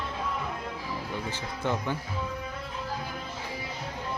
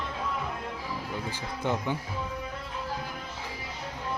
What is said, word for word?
बघू शकतो आपण.